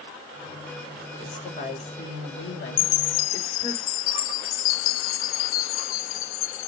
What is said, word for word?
It's spicy, you know. It's